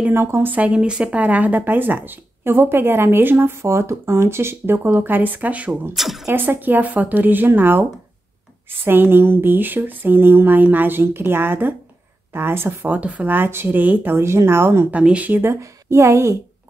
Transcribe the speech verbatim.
ele não consegue me separar da paisagem. Eu vou pegar a mesma foto antes de eu colocar esse cachorro. Essa aqui é a foto original, sem nenhum bicho, sem nenhuma imagem criada, tá? Essa foto eu fui lá, tirei, tá original, não tá mexida. E aí,